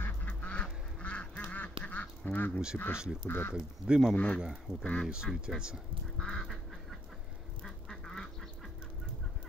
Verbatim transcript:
Вон гуси пошли куда-то. Дыма много, вот они и суетятся.